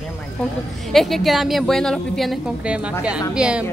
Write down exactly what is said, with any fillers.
Es que quedan bien buenos los pipiones con crema, quedan bien